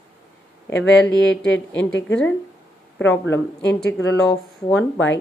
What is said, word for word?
Evaluated integral problem. Integral of one by